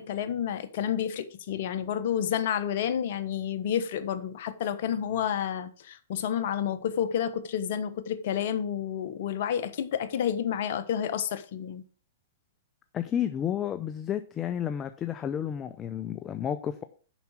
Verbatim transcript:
الكلام الكلام بيفرق كتير، يعني برضه الزن على الودان يعني بيفرق برضه، حتى لو كان هو مصمم على موقفه وكده، كتر الزن وكتر الكلام و- والوعي اكيد اكيد هيجيب معاه، واكيد هيأثر فيه يعني. اكيد، وهو بالذات يعني لما ابتدي احلله مو... يعني موقف